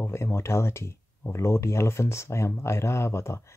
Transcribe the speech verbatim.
of immortality. Of lordly elephants I am Airavata,